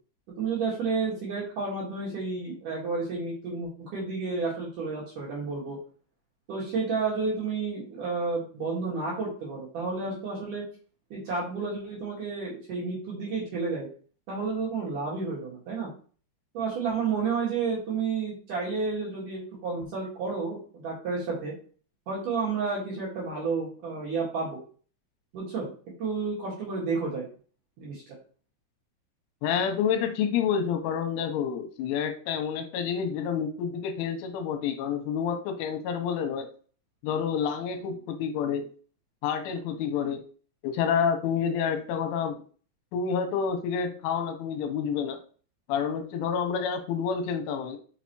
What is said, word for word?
তো তুমি যদি আসলে সিগারেট খাওয়ার মাধ্যমে সেই একেবারে সেই মৃত্যুর মুখ- মুখের দিকে আসলে চলে যাচ্ছ, এটা আমি বলবো। তো সেটা যদি তুমি আহ, বন্ধ না করতে পারো, তাহলে আস- তো আসলে এই চাপগুলো যদি তোমাকে সেই মৃত্যুর দিকেই ঠেলে দেয়, তাহলে তো কোনো লাভই হইলো না, তাই না? তো আসলে আমার মনে হয় যে তুমি চাইলে যদি একটু কনসাল্ট করো ডাক্তারের সাথে, হয়তো আমরা কিছু একটা ভালো আহ, ইয়া পাবো, বুঝছো? একটু কষ্ট করে দেখো তাই জিনিসটা। হ্যাঁ, তুমি এটা ঠিকই বলছো। কারণ দেখো, সিগারেটটা এমন একটা জিনিস যেটা মৃত্যুর দিকে ঠেলছে তো বটেই। কারণ শুধুমাত্র ক্যান্সার বলে নয়, ধরো লাঙে খুব ক্ষতি করে, হার্টের ক্ষতি করে। এছাড়া তুমি যদি আরেকটা কথা, তুমি হয়তো সিগারেট খাও না, তুমি যা বুঝবে না। কারণ হচ্ছে, ধরো আমরা যারা ফুটবল খেলতাম আগে,